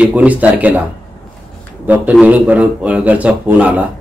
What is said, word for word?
एकोणीस तारखेला डॉक्टर नीलम पळळकरचा फोन आला